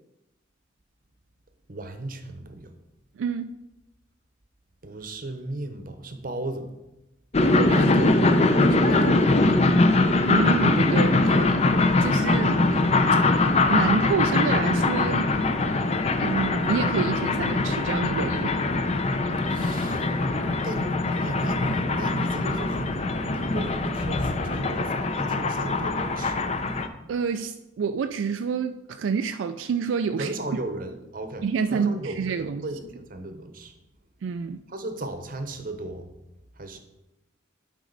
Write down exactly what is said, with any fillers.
完全不用。嗯，不是面包，是包子。就是馒头相对来说，你也可以一天三顿吃，这样可以。呃，我我只是说很少听说有很少有人 OK 一天三顿吃这个东西，一天三顿都吃。嗯，他是早餐吃的多还是？